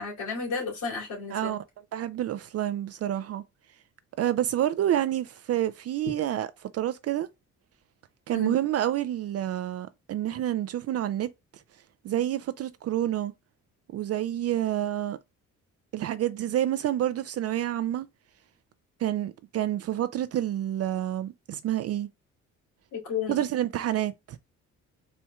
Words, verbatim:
على كلامك ده الاوفلاين احلى بالنسبه اه، لك. أنا بحب الاوفلاين بصراحة. أه بس برضو يعني في في فترات كده كان امم. مهم قوي ال- ان احنا نشوف من على النت، زي فترة كورونا، وزي آه، الحاجات دي، زي مثلا برضو في ثانوية عامة. كان كان في فترة ال آه، اسمها ايه، فترة الكورونا. الامتحانات.